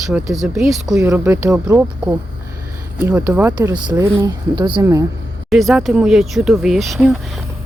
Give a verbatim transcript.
з обрізкою, робити обробку і готувати рослини до зими. Обрізатиму я чудовишню.